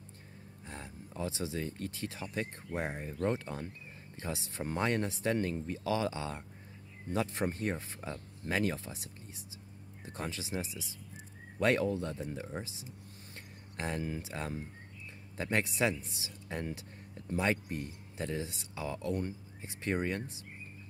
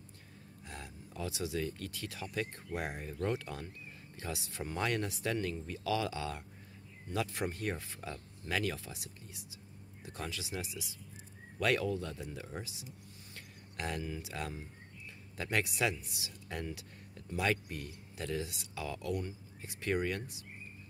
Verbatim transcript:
Um, also the E T topic where I wrote on, because from my understanding we all are not from here, uh, many of us at least. The consciousness is way older than the Earth, and um, that makes sense, and it might be that it is our own experience